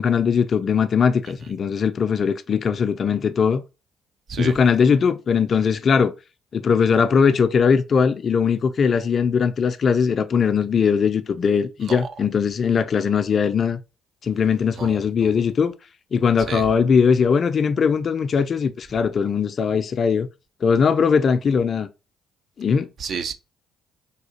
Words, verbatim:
canal de YouTube de matemáticas, entonces el profesor explica absolutamente todo en su Sí. canal de YouTube, pero entonces, claro, el profesor aprovechó que era virtual y lo único que él hacía en- durante las clases era ponernos videos de YouTube de él y ya, No, entonces en la clase no hacía él nada, simplemente nos ponía sus videos de no. YouTube y cuando Sí. acababa el video decía, bueno, ¿tienen preguntas muchachos? Y pues claro, todo el mundo estaba distraído, todos, no, profe, tranquilo, nada. Y Sí, sí.